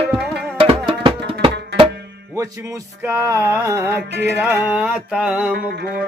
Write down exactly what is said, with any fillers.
वच मुस्का के राताम गोड़ा